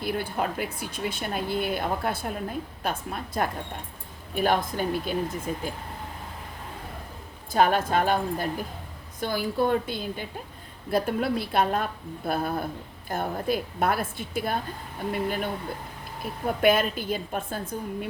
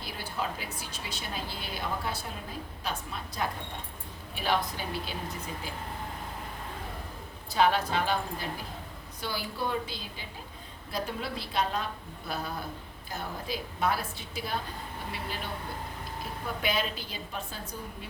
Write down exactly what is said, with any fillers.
ఈరోజు hot break situation అయ్యే అవకాశాలు ఉన్నాయి. తస్మా జాగ్రత్త. ఇలా వస్తున్నాయి మీకు ఎనర్జీస్ అయితే చాలా చాలా ఉందండి. సో ఇంకోటి ఏంటంటే గతంలో మీకు అలా అదే బాగా స్ట్రిక్ట్గా మిమ్మల్ని ఎక్కువ ప్రయారిటీ ఇయ్యని పర్సన్స్